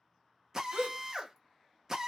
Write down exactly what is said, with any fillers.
(no speech)